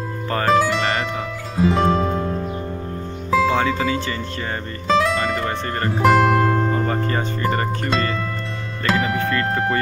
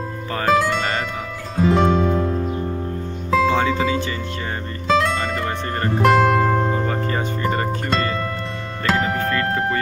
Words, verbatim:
part में लाया था, पानी तो नहीं चेंज किया है अभी, पानी तो वैसे भी रखा है और बाकी आज फीड रखी हुई है, लेकिन अभी फीड पे कोई